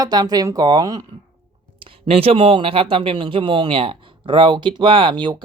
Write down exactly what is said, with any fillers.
ตามเฟรมของหนึ่งชั่วโมงนะครับตามเฟรมหนึ่งชั่วโมงเนี่ยเราคิดว่ามีโอกาส